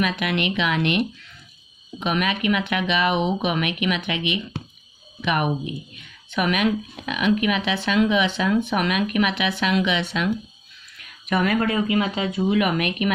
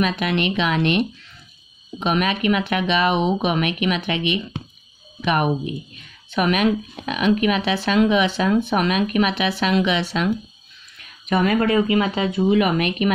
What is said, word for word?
मात्रा ने गाने, गम्या की मात्रा गाओ, गमे की मात्रा गी गाओगी। सौम्यांक की मात्रा संग असंग, सौम्यांक की मात्रा संग असंग। झमे बड़े की मात्रा झूल, अमे की